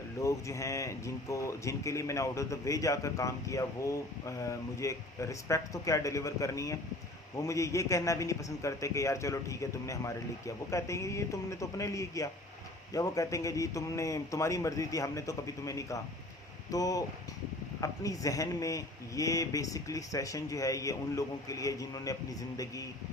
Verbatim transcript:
लोग जो हैं जिनको जिनके लिए मैंने आउट ऑफ द वे जाकर काम किया, वो आ, मुझे रिस्पेक्ट तो क्या डिलीवर करनी है, वो मुझे ये कहना भी नहीं पसंद करते कि यार चलो ठीक है तुमने हमारे लिए किया। वो कहते हैं ये तुमने तो अपने लिए किया, या वो कहते हैं जी तुमने तुम्हारी मर्ज़ी थी, हमने तो कभी तुम्हें नहीं कहा। तो अपनी जहन में ये बेसिकली सेशन जो है ये उन लोगों के लिए जिन्होंने अपनी ज़िंदगी